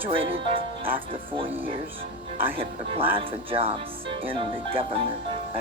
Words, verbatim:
graduated after four years. I had applied for jobs in the government